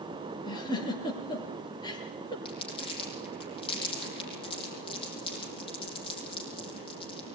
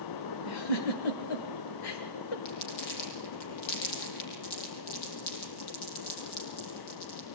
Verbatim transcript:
(no speech)